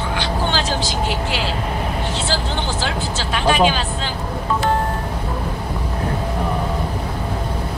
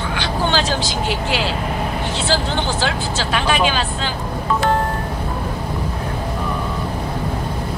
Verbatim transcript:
한국마 점심 객게 이기선 눈 호설 붙였다 가게 말씀.